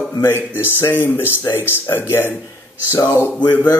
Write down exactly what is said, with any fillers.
make the same mistakes again. So we're very